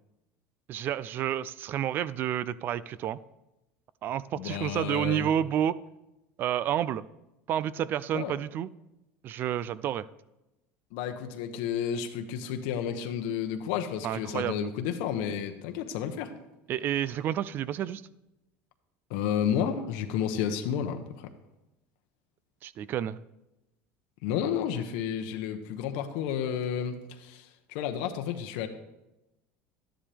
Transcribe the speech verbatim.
J'ai- je, ce serait mon rêve de d'être pareil que toi, hein. Un sportif comme ça, de haut Ben, niveau, beau, euh, humble, pas un but de sa personne, pas du ouais. tout. Je, j'adorerais. Bah écoute, mec, euh, je peux que te souhaiter un maximum de, de courage parce que ça va demander Incroyable. beaucoup d'efforts, mais t'inquiète, ça va le faire. Et, et ça fait combien de temps que tu fais du basket juste? Euh, moi, j'ai commencé il y a six mois là, à peu près. Tu déconnes. Non, non, non, j'ai fait, j'ai le plus grand parcours. euh, Tu vois, la draft, en fait, j'y suis allé.